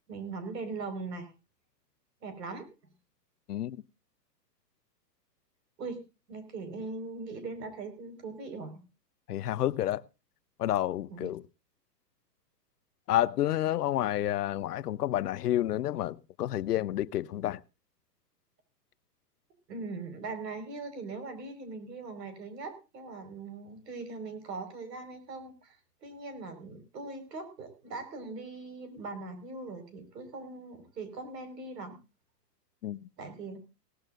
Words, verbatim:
Mình ngắm đèn lồng này. Đẹp lắm. Ừ. Ui, nghe kể nghĩ đến đã thấy thú vị rồi. Thì háo hức rồi đó. Bắt đầu kiểu à, tôi nói ở ngoài à, ngoại còn có Bà Nà Hills nữa, nếu mà có thời gian mình đi kịp không ta? Ừ, Bà Nà Hills thì nếu mà đi thì mình đi vào ngày thứ nhất, nhưng mà ừ, tùy theo mình có thời gian hay không. Tuy nhiên là tôi trước đã từng đi Bà Nà Hills rồi thì tôi không thì comment đi lắm, Ừ. tại vì